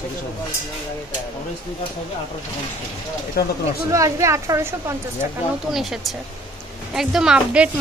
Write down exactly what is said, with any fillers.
এগুলো আসবে আঠারোশো পঞ্চাশ টাকা, নতুন এসেছে একদম আপডেট।